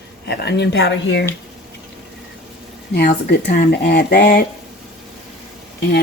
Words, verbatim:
I have onion powder here. Now's a good time to add that.